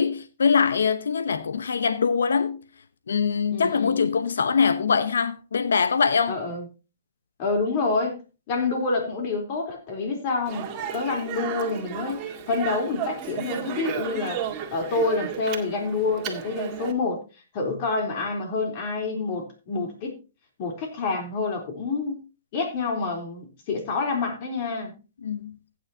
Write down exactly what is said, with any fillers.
Với lại thứ nhất là cũng hay ganh đua lắm. Ừm, chắc là môi trường Ừm. công sở nào cũng vậy ha. Bên bà có vậy không? Ờ, ờ. Ờ, đúng rồi, ganh đua là cũng một điều tốt á, tại vì biết sao không? Mình có ganh đua thì mình mới phấn đấu, mình phát triển hơn. Ví dụ như là ở tôi làm sale thì ganh đua từng cái doanh số một, thử coi mà ai mà hơn ai một một cái một khách hàng thôi là cũng ghét nhau mà xỉa xó ra mặt đó nha. Ừm.